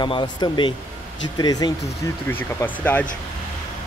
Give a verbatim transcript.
malas também de trezentos litros de capacidade.